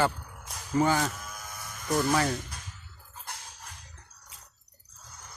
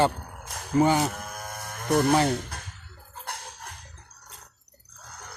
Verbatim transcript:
ครับเมื่อต้นไม้